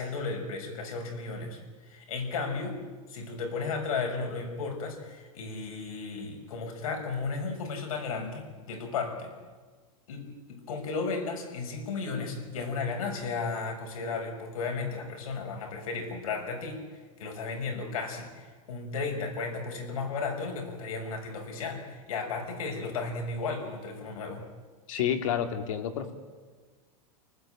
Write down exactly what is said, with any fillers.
el doble del precio, casi a ocho millones. En cambio, si tú te pones a traerlo, lo importas y como, está, como no es un comercio tan grande de tu parte, con que lo vendas en cinco millones ya es una ganancia considerable, porque obviamente las personas van a preferir comprarte a ti, que lo estás vendiendo casi un treinta, cuarenta por ciento más barato de lo que costaría en una tienda oficial. Y aparte que lo estás vendiendo igual como un teléfono nuevo. Sí, claro, te entiendo perfectamente.